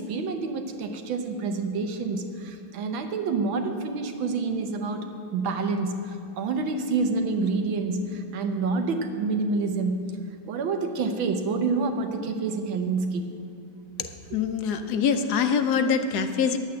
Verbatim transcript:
experimenting with textures and presentations. And I think the modern Finnish cuisine is about balance, honoring seasonal ingredients, and Nordic minimalism. What about the cafes? What do you know about the cafes in Helsinki? Mm, uh, yes, I have heard that cafes